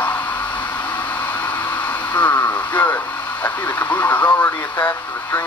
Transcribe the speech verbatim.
Hmm, good. I see the caboose is already attached to the string.